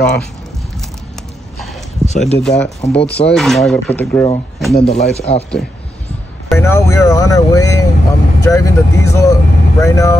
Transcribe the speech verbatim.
off. So I did that on both sides. Now I gotta put the grill and then the lights after. Right now we are on our way. I'm driving the diesel right now.